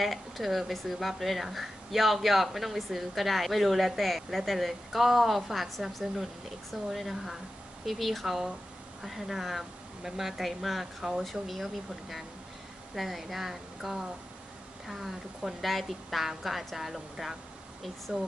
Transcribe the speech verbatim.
เธอไปซื้อบัฟด้วยนะหยอกหยอกไม่ต้องไปซื้อก็ได้ไม่รู้แล้วแต่แล้วแต่เลยก็ฝากสนับสนุน เอ็กโซ ด้วยนะคะพี่ๆเขาพัฒนามันมาไกลมากเขาช่วงนี้ก็มีผลงานหลายๆด้านก็ถ้าทุกคนได้ติดตามก็อาจจะหลงรัก เอ็กโซ